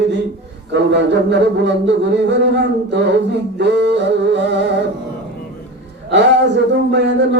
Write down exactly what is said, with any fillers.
কালবা জান্নারে বুলন্দ করিবেন তৌফিক দে আল্লাহ। আজ তুমি